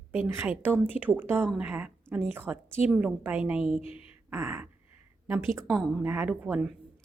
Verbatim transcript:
เป็นไข่ต้มที่ถูกต้องนะคะอันนี้ขอจิ้มลงไปในอ่าน้ำพริกอ่องนะคะทุกคน